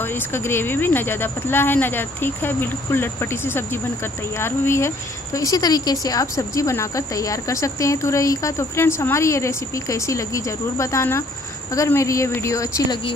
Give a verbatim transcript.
और इसका ग्रेवी भी ना ज़्यादा पतला है ना ज़्यादा थिक है, बिल्कुल लटपटी सी सब्जी बनकर तैयार हुई है। तो इसी तरीके से आप सब्जी बनाकर तैयार कर सकते हैं तुरई का। तो फ्रेंड्स, हमारी ये रेसिपी कैसी लगी ज़रूर बताना। अगर मेरी ये वीडियो अच्छी लगी